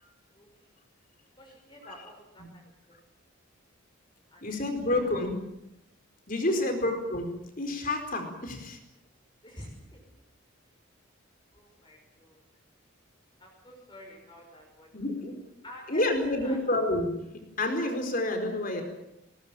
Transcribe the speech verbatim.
You said broken. Did you say broken? It's shattered. Me, I'm not even sorry. I'm not even sorry. I don't know why.